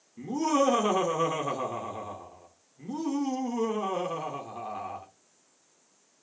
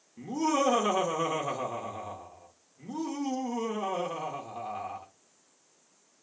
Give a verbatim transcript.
Muah! Muah!